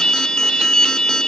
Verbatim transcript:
(no speech)